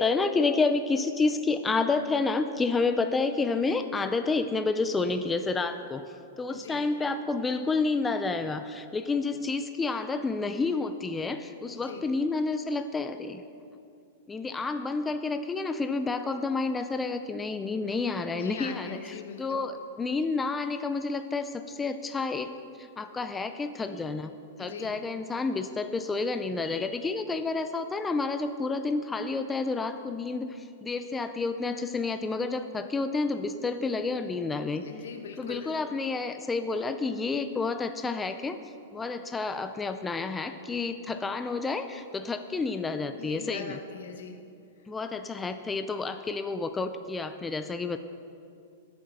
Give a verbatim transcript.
होता है ना कि देखिए अभी किसी चीज़ की आदत है ना कि हमें पता है कि हमें आदत है इतने बजे सोने की जैसे रात को, तो उस जी, टाइम पे आपको बिल्कुल नींद आ जाएगा। लेकिन जिस चीज़ की आदत नहीं होती है, उस वक़्त पे जी, नींद आने से लगता है अरे! नींद आँख बंद करके रखेंगे ना फिर भी बैक ऑफ द माइंड ऐसा रहेगा कि नहीं नींद नहीं आ रहा है, नहीं नहीं आ आ रहा रहा है। है। जी, बिल्कुल। तो नींद ना आने का मुझे लगता है सबसे अच्छा एक आपका हैक है थक जाना। थक जी, जाएगा इंसान, बिस्तर पे सोएगा, नींद आ जाएगा। देखिएगा कई बार ऐसा होता है ना हमारा जब पूरा दिन खाली होता है तो रात को नींद देर से आती है, उतने अच्छे से नहीं आती, मगर जब थके होते हैं तो बिस्तर पे लगे और नींद आ गई। जी, तो बिल्कुल। बिल्कुल आपने ये सही बोला कि ये एक बहुत अच्छा हैक है, बहुत अच्छा आपने अपनाया हैक कि थकान हो जाए तो थक के नींद आ जाती है, नींद आ सही में। जाती है, जी। बहुत अच्छा हैक था ये तो आपके लिए वो वर्कआउट किया आपने जैसा कि